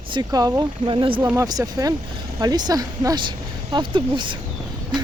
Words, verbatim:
Цікаво, в мене зламався фен. Аліса, наш автобус